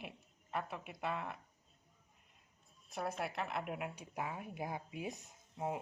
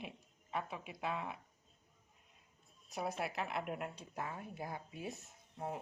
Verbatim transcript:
atau kita selesaikan adonan kita hingga habis. Mau